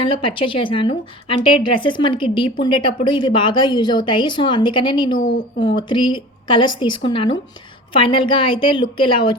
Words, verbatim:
లో పర్చేస్ చేశాను. అంటే డ్రెసెస్ మనకి డీప్ ఉండేటప్పుడు ఇవి బాగా యూజ్ అవుతాయి. సో అందుకనే నేను త్రీ కలర్స్ తీసుకున్నాను. ఫైనల్గా అయితే లుక్ ఎలా